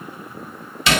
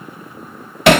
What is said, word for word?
(no speech)